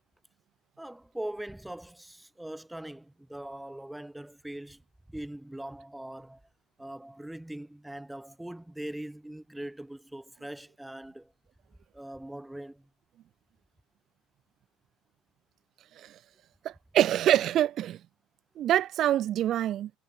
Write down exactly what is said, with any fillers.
Uh, province of uh, stunning, the lavender fields in bloom are uh, breathing, and the food there is incredible, so fresh and uh, modern. That sounds divine.